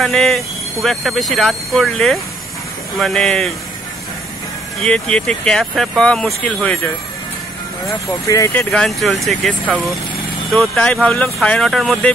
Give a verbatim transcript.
এখানে খুব একটা বেশি রাত করলে মানে ইয়ে থিয়েটে ক্যাব ফ্যাব পাওয়া মুশকিল হয়ে যায়, কপিরাইটেড গান চলছে, কেস খাবো। তো তাই ভাবলাম সাড়ে নটার মধ্যেই